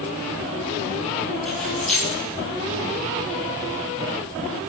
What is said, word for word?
(no speech)